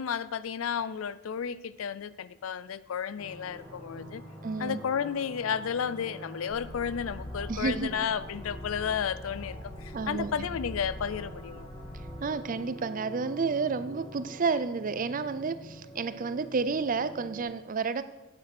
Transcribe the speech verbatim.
அது பார்த்தீங்கன்னா, அவங்களோட தோழிகிட்ட வந்து கண்டிப்பா வந்து குழந்தைலாம் இருக்கும்பொழுது, அந்த ம். குழந்தை அதெல்லாம் வந்து நம்மளே ஒரு குழந்தை, நமக்கு ஒரு குழந்தனா அப்படின்ற போல தான் தோணியிருக்கும். அந்த ஆமாங்க. பதிவ நீங்க பகிர முடியுமா? ஆ கண்டிப்பாங்க. அது வந்து ரொம்ப புதுசா இருந்தது. ஏன்னா வந்து எனக்கு வந்து தெரியல. கொஞ்சம் வருடம்